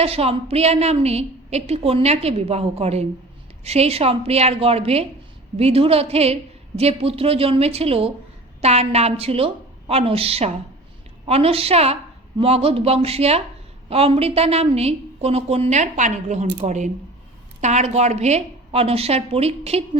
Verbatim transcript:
সম্প্রিয়া নাম্নী একটি কন্যাকে বিবাহ করেন। সেই সম্প্রিয়ার গর্ভে বিধুরথের যে পুত্র জন্মেছিল তার নাম ছিল অনস্যা। অনস্যা মগধ বংশীয়া অমৃতা নাম্নী কোনো কন্যার পানি গ্রহণ করেন। তার গর্ভে অনস্যার পরীক্ষিত